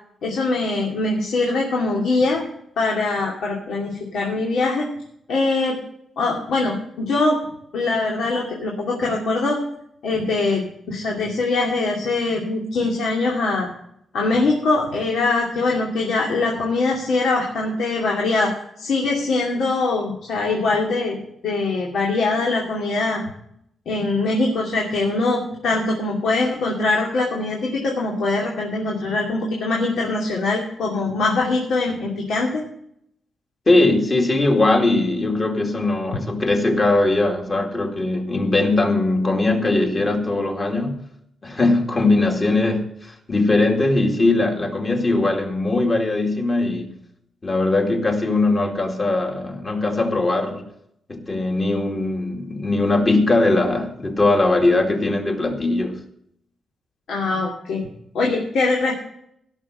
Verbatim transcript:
Eso me, me sirve como guía para, para planificar mi viaje. Eh, ah, bueno, yo la verdad lo que, lo poco que recuerdo eh, de, o sea, de ese viaje de hace quince años a, a México era que bueno, que ya la comida sí era bastante variada. Sigue siendo, o sea, igual de, de variada la comida en México, o sea que uno tanto como puede encontrar la comida típica como puede de repente encontrar algo un poquito más internacional, como más bajito en, en picante. Sí, sí, sigue igual y yo creo que eso no, eso crece cada día. O sea, creo que inventan comidas callejeras todos los años, combinaciones diferentes y sí, la, la comida sigue igual, es muy variadísima y la verdad que casi uno no alcanza, no alcanza a probar este, ni un, ni una pizca de la, de toda la variedad que tienen de platillos. Ah, ok. Oye, te